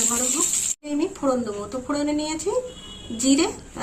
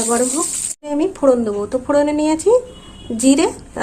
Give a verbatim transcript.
গরম হোক, আমি ফোড়ন দেবো। তো ফোড়নে নিয়েছি জিরে,